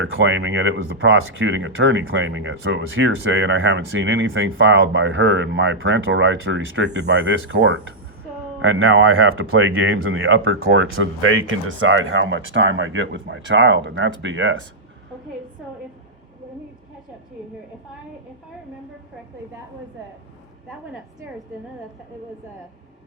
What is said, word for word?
claiming it. It was the prosecuting attorney claiming it. So it was hearsay, and I haven't seen anything filed by her, and my parental rights are restricted by this court. So, and now I have to play games in the upper court so they can decide how much time I get with my child, and that's B S. Okay, so if let me catch up to you here. If I if I remember correctly, that was a that went upstairs, didn't it? It was a